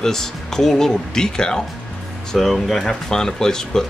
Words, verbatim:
this cool little decal. So I'm gonna have to find a place to put